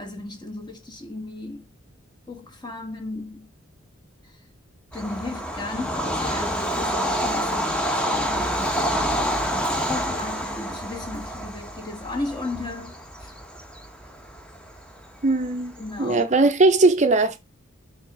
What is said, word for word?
also wenn ich dann so richtig irgendwie hochgefahren bin, dann hilft gar nichts. Zu wissen, geht jetzt auch nicht unter. Hm. Genau. Ja, war richtig genervt.